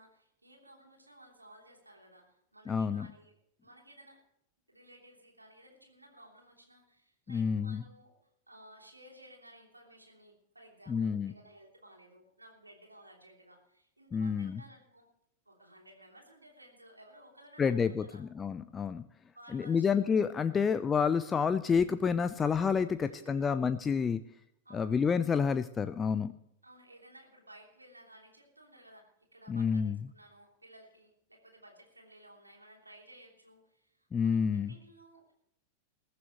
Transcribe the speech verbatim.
ఏ problem వచ్చినా వాళ్ళు solve చేస్తారు గదా! మనకి అవును. కానీ మనకేదైనా రిలేటివ్స్‌కి కానీ ఏదైనా చిన్న ప్రాబ్లమ్ వచ్చినా లైక్ హ్మ్. మనము ఆహ్, షేర్ చేయడం గాని ఇన్ఫర్మేషన్‌ని ఫర్ ఎగ్జాంపుల్ హ్మ్. ఏదైనా హెల్త్ బాలేదు. నాకు బ్లడ్ కావాలి అర్జెంట్‌గా. ఇంతమంది హ్మ్. ఉన్నారనుకో ఒక వంద మెంబర్స్ ఉంటే ఫ్రెండ్స్ ఎవరో ఒకళ్ళన్నా స్ప్రెడ్ అయిపోతుంది. చెప్పుకుంటారు. అవును. అవును. ని వాళ్ళొచ్చి నిజానికి అంటే వాళ్ళు సాల్వ్ చేయకపోయినా సలహాలైతే ఖచ్చితంగా మంచి ఆహ్, అవును. విలువైన సలహాలిస్తారు. అవును. అవును. ఏదైనా ఇప్పుడు బయటికి వెళ్ళినా గానీ చెప్తూ ఉంటారు గదా! ఇక్కడ బట్టలు హ్మ్. తీసుకున్నాను పిల్లలకి, లేకపోతే బడ్జెట్ ఫ్రెండ్లీలో ఉన్నాయి. మనం ట్రై చేయొచ్చు. మనం హ్మ్. అన్నిట్లో